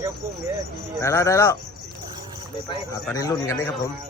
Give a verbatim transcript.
ได้แล้วได้แล้วตอนนี้รุ่นกันนี่ครับผม